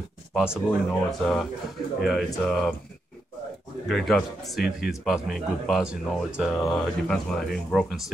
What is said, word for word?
possible. You know, it's a yeah, it's a great job to see he's passed me a good pass. You know, it's a defenseman I think broken.